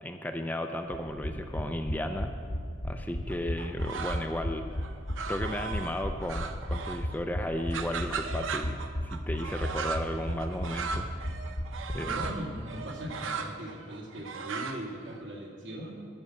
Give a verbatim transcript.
encariñado tanto como lo hice con Indiana, así que bueno, igual creo que me has animado con, con tus historias ahí. Igual disculpa si, si te hice recordar algún mal momento. Eh, no, no pasa nada.